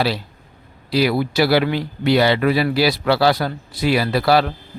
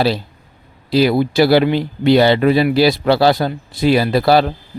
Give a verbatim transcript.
ए. ઉચ્ચ ગરમી, બી. Hydrogen gas પ્રકાશન, સી. અંધકાર,